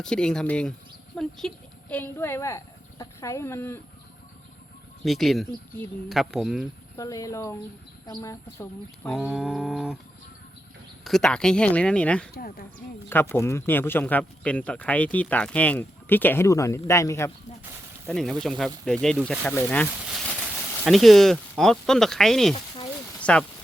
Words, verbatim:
คิดเองทำเองมันคิดเองด้วยว่าตะไคร้มันมีกลิ่นมีกลิ่นครับผมก็เลยลองเอามาผสมอ๋อคือตากให้แห้งเลยนะนี่นะจ้าตากแห้งครับผมเนี่ยผู้ชมครับเป็นตะไคร้ที่ตากแห้งพี่แกะให้ดูหน่อยได้ไหมครับได้ต้นหนึ่งนะผู้ชมครับเดี๋ยวจะดูชัดๆเลยนะอันนี้คืออ๋อต้นตะไคร้นี่สับ